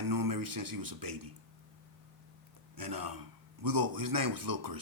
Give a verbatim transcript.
I knew him ever since he was a baby. And um, we go. His name was Lil Chris.